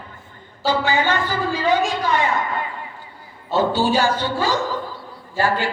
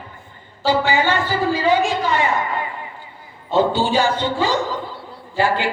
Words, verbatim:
तो पहला सुख निरोगी काया और दूजा सुख जाके